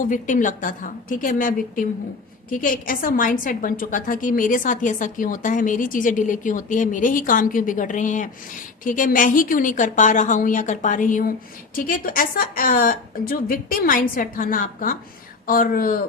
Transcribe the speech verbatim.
Victim लगता था, ठीक है, मैं विक्टिम हूँ, ठीक है, एक ऐसा माइंडसेट बन चुका था कि मेरे साथ ही ऐसा क्यों होता है, मेरी चीजें डिले क्यों होती है, मेरे ही काम क्यों बिगड़ रहे हैं, ठीक है, मैं ही क्यों नहीं कर पा रहा हूँ या कर पा रही हूँ, ठीक है। तो ऐसा जो विक्टिम माइंडसेट था ना आपका, और